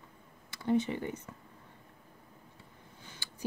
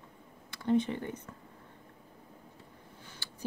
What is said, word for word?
Let me show you guys.